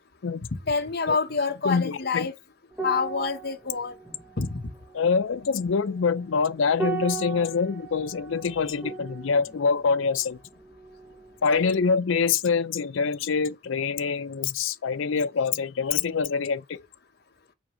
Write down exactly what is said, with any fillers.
Tell me about your college life. How was it all? Uh, it was good, but not that interesting as well because everything was independent. You have to work on yourself. Final year placements, internship, trainings, final year project, everything was very hectic.